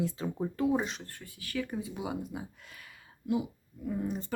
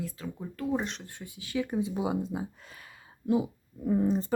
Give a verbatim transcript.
міністром культури, щось, щось іще кимось була, не знаю. Ну,